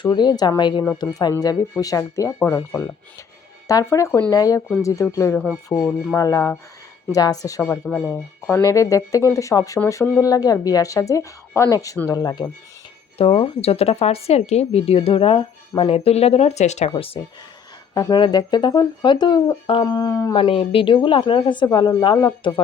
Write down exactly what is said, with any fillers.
শ্বশুরে জামাইরে নতুন পাঞ্জাবি পোশাক দিয়া বরণ করলাম। তারপরে কন্যা আইয়া কুঞ্জিতে উঠলো এরকম ফুল মালা যা আছে সবারকে, মানে কনেরে দেখতে কিন্তু সবসময় সুন্দর লাগে আর বিয়ার সাজে অনেক সুন্দর লাগে। তো যতটা পারছি আর কি ভিডিও ধরা মানে তুলে ধরার চেষ্টা করছি, আপনারা দেখতে থাকুন। হয়তো মানে ভিডিওগুলো আপনার কাছে ভালো না লাগতে পারে।